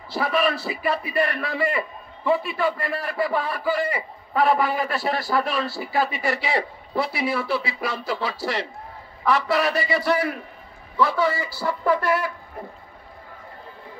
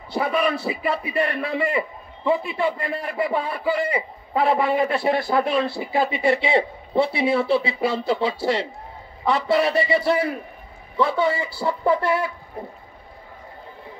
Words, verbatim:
সাধারণ শিক্ষার্থীদের নামে কথিত ব্যানার ব্যবহার করে তারা বাংলাদেশের সাধারণ শিক্ষার্থীদেরকে প্রতিনিয়ত বিভ্রান্ত করছে। আপনারা দেখেছেন গত এক সপ্তাহে